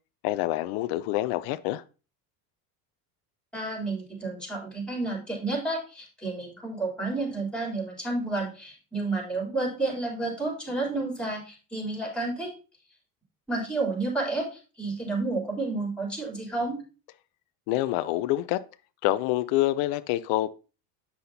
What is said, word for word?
Hay là bạn muốn thử phương án nào khác nữa? Ra mình thì thường chọn cái cách nào tiện nhất đấy, vì mình không có quá nhiều thời gian để mà chăm vườn. Nhưng mà nếu vừa tiện lại vừa tốt cho đất lâu dài thì mình lại càng thích. Mà khi ủ như vậy ấy, thì cái đống ủ có bị mùi khó chịu gì không? Nếu mà ủ đúng cách, trộn mùn cưa với lá cây khô